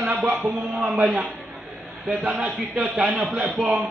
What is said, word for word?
Nak buat pengumuman banyak. Saya tak nak cerita China platform.